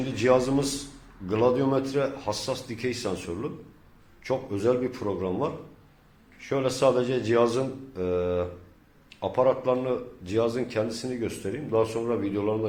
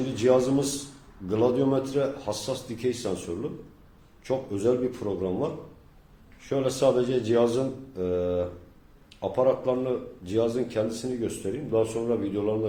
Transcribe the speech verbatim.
Şimdi cihazımız gladyometre hassas dikey sensörlü. Çok özel bir program var. Şöyle sadece cihazın e, aparatlarını, cihazın kendisini göstereyim. Daha sonra videolarına